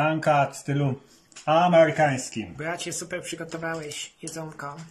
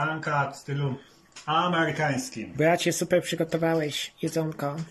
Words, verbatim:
Anka w stylu amerykańskim. Bracie, super przygotowałeś jedzonko.